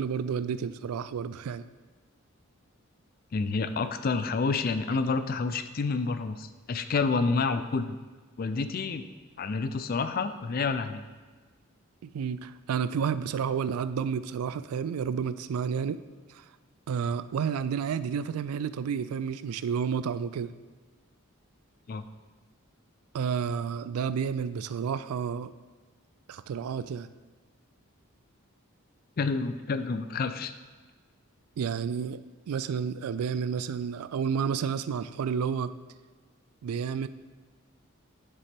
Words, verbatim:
برضه والدتي بصراحة برضه يعني. يعني هي اكتر حواوشي، يعني انا جربت حواوشي كتير من بره مصر، اشكال وانواع وكله. والدتي عملته الصراحه ولا هي ولا عليها. مم. انا في واحد بصراحة هو اللي عدى امي بصراحة، فاهم؟ يا رب ما تسمعني يعني. آه واحد عندنا عادي كده فاتح محل طبيعي، فاهم؟ مش مش اللي هو مطعم وكده. اه. آه ده بيعمل بصراحة اختراعات يعني. كلب كلب ما تخافش. يعني مثلا بيعمل مثلا اول مرة مثلا اسمع الحوار اللي هو بيعمل